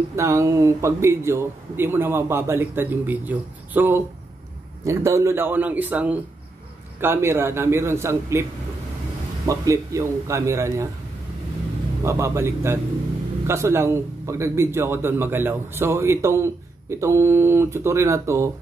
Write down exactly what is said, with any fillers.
ng pag-video, hindi mo na mababaliktad yung video. So, nag-download ako ng isang camera na mayroon isang clip. Ma-clip yung camera niya. Mababaliktad. Kaso lang, pag nag-video ako doon magalaw. So, itong, itong tutorial na to,